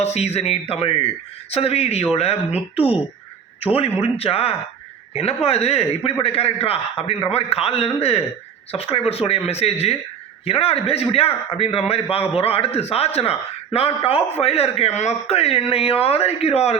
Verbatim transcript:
Season eight Tamil. So அந்த வீடியோவில் முத்து ஜோலி முடிஞ்சா என்னப்பா இது இப்படிப்பட்ட கேரக்டரா அப்படின்ற மாதிரி காலிலேருந்து சப்ஸ்கிரைபர்ஸோடைய மெசேஜ், என்னடா அது பேசிவிட்டியா அப்படின்ற மாதிரி பார்க்க போகிறோம். அடுத்து சாச்சனா, நான் டாப் ஃபைவ்ல இருக்கேன், மக்கள் என்னை ஆதரிக்கிறார்கள்.